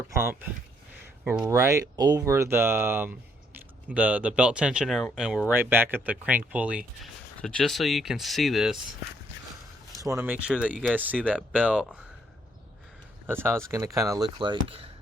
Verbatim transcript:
pump right over the um, the the belt tensioner, and we're right back at the crank pulley. So just so you can see this, just want to make sure that you guys see that belt. That's how it's going to kind of look like.